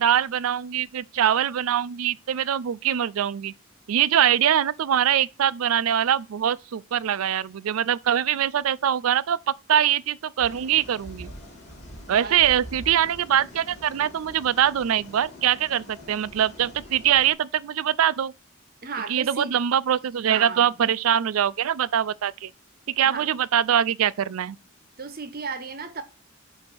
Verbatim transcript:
दाल बनाऊंगी फिर चावल बनाऊंगी, इतने में तो मैं भूखी मर जाऊंगी। ये जो आइडिया है ना तुम्हारा एक साथ बनाने वाला, बहुत सुपर लगा यार मुझे। मतलब कभी भी मेरे साथ ऐसा होगा ना तो मैं पक्का ये चीज तो करूंगी ही करूंगी। वैसे सीटी आने के बाद क्या क्या करना है तो मुझे बता दो ना एक बार, क्या क्या कर सकते हैं। मतलब जब तक सीटी आ रही है तब तक मुझे बता दो, हाँ क्योंकि ये तो तो बहुत सी लंबा प्रोसेस हो जाएगा तो हाँ आप परेशान हो जाओगे ना बता बता के। ठीक है, आप हाँ मुझे बता दो आगे क्या करना है। तो सीटी आ रही है ना,